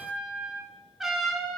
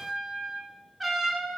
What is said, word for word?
(no speech)